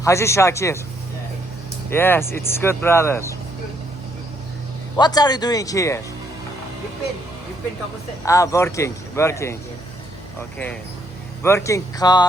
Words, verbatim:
Haji Shakir. Yes, it's good, brother. What are you doing here? Repaint, repaint composite. Ah, working, working. Yeah, yeah. Okay. Working car.